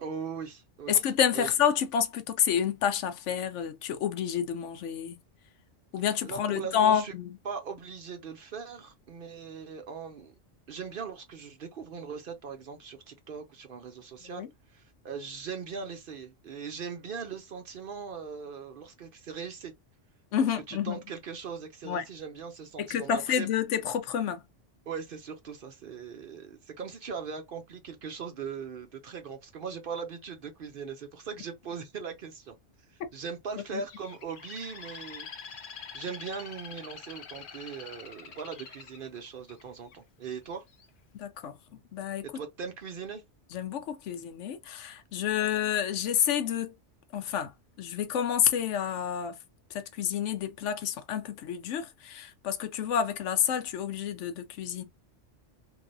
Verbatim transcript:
Oh oui, Est-ce oui, que tu aimes faire oui. ça ou tu penses plutôt que c'est une tâche à faire, euh, tu es obligé de manger? Ou bien tu Non, prends pour le l'instant, je temps? suis pas obligé de le faire, mais en... j'aime bien lorsque je découvre une recette, par exemple, sur TikTok ou sur un réseau social, Oui. euh, j'aime bien l'essayer. Et j'aime bien le sentiment euh, lorsque c'est réussi. Lorsque Mhm, tu tentes mhm. quelque chose et que c'est Ouais. réussi, j'aime bien ce Et que tu sentiment. as fait Après, de tes propres mains. ouais, c'est surtout ça. C'est c'est comme si tu avais accompli quelque chose de, de très grand. Parce que moi, j'ai pas l'habitude de cuisiner. C'est pour ça que j'ai posé la question. J'aime pas le faire comme hobby, mais j'aime bien m'y lancer ou tenter euh, voilà, de cuisiner des choses de temps en temps. Et toi? D'accord. Bah Et écoute, toi, t'aimes cuisiner? j'aime beaucoup cuisiner. Je, j'essaie de, enfin, je vais commencer à peut-être cuisiner des plats qui sont un peu plus durs parce que tu vois, avec la salle, tu es obligé de, de cuisiner.